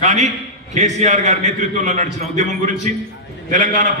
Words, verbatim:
కానీ కేసీఆర్ గారి నేతృత్వంలో నడిచిన ఉద్యమం గురించి తెలంగాణ